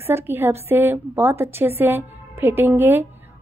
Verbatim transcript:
mixer की help से बहुत अच्छे से फेंटेंगे